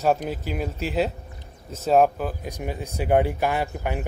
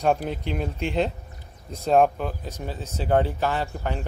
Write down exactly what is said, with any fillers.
साथ में की मिलती है, जिससे आप इसमें इससे गाड़ी कहाँ है आपकी फाइन